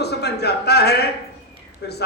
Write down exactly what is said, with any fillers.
बन जाता है फिर